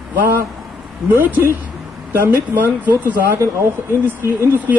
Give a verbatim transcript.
war nötig, damit man sozusagen auch Industrie, Industrie